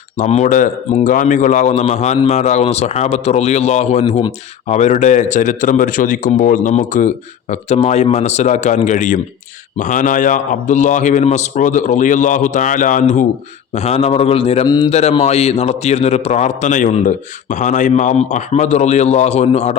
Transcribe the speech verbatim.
നമ്മുടെ മുൻഗാമികളാകുന്ന മഹാന്മാരാകുന്ന സ്വഹാബത്ത് റളിയല്ലാഹു അൻഹും അവരുടെ ചരിത്രം പരിശോധിക്കുമ്പോൾ നമുക്ക് വ്യക്തമായി മനസ്സിലാക്കാൻ കഴിയും. മഹാനായ അബ്ദുല്ലാഹി ബിൻ മസ്ഊദ് റളിയല്ലാഹു തആല അൻഹു മഹാനവറുകൾ നിരന്തരമായി നടത്തിയിരുന്നൊരു പ്രാർത്ഥനയുണ്ട്. മഹാനായ ഇമാം അഹ്മദ് റളിയല്ലാഹു അൻഹു